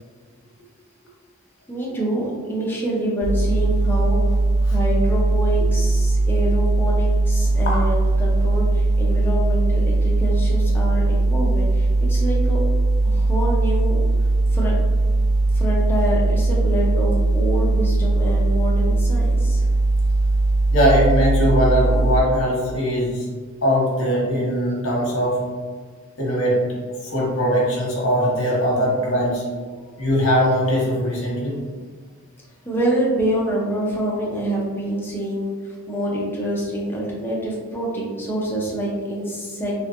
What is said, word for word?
Me too, initially, but seeing how hydroponics, aeroponics, and controlled environmental agricultures are important, it's like a whole new fr- frontier. It's a blend of old wisdom and modern science. Yeah, it makes you wonder what else is out there in terms of innovate food productions or there other trends you have noticed recently. Well, beyond urban farming, I have been seeing more interest in alternative protein sources like insect